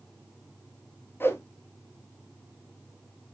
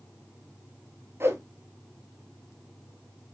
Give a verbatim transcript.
(no speech)